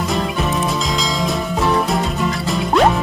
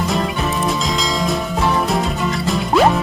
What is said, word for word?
(no speech)